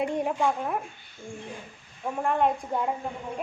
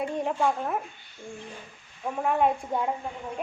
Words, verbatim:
செடியெல்லாம் பார்க்கலாம். ரொம்ப நாள் ஆயிடுச்சு கார்டன் பக்கம் போயிட்டு.